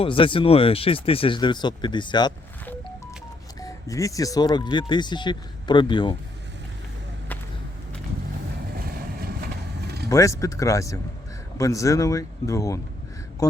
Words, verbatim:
За ціною шість тисяч дев'ятсот п'ятдесят, двісті сорок дві тисячі пробігу. Без підкрасів. Бензиновий двигун.